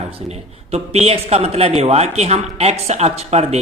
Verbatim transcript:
उसने। तो P x का मतलब ये हुआ कि हम एक्स अक्ष पर